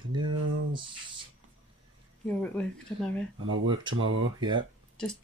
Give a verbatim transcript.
Anything else? You're at work tomorrow. And I work tomorrow, yeah. Just